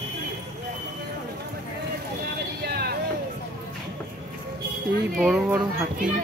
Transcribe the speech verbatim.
এই বড় বড় হাতি